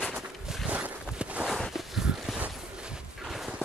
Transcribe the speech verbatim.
(no speech)